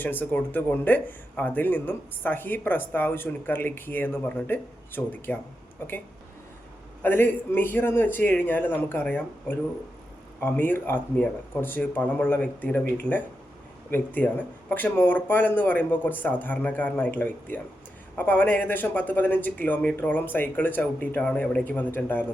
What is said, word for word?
Options കൊടുത്തുകൊണ്ട് അതിൽ നിന്നും സഹി പ്രസ്താവ് ചുൻകർ ലിഖിയെ എന്ന് പറഞ്ഞിട്ട് ചോദിക്കാം. ഓക്കെ, അതിൽ മിഹിർ എന്ന് വെച്ച് കഴിഞ്ഞാൽ നമുക്കറിയാം ഒരു അമീർ ആത്മീയാണ്, കുറച്ച് പണമുള്ള വ്യക്തിയുടെ വീട്ടിലെ വ്യക്തിയാണ്. പക്ഷെ മോർപാൽ എന്ന് പറയുമ്പോൾ കുറച്ച് സാധാരണക്കാരനായിട്ടുള്ള വ്യക്തിയാണ്. അപ്പോൾ അവൻ ഏകദേശം പത്ത് പതിനഞ്ച് കിലോമീറ്ററോളം സൈക്കിൾ ചവിട്ടിയിട്ടാണ് എവിടേക്ക് വന്നിട്ടുണ്ടായിരുന്നത്,